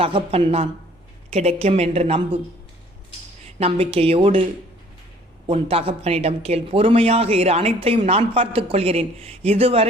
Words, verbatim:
தகப்பன் நான், கிடைக்கும் என்று நம்பு. நம்பிக்கையோடு உன் தகப்பனிடம் கேள். பொறுமையாக இரு, அனைத்தையும் நான் பார்த்து கொள்கிறேன். இதுவரை